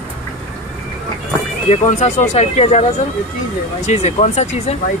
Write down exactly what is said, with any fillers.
ये कौन सा सॉस ऐड किया जा रहा है सर? ये चीज़ है। चीज़ है, कौन सा चीज़ है?